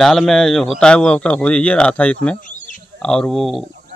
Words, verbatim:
हाल में जो होता है वो तो हो ही रहा था इसमें, और वो